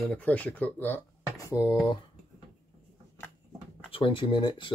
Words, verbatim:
Then I pressure cook that for twenty minutes